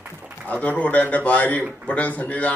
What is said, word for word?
അതോടുകൂടെ എൻ്റെ ഭാര്യയും ഇവിടെ സന്നിധാനം